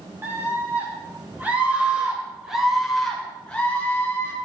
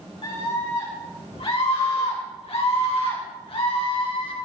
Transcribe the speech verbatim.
(no speech)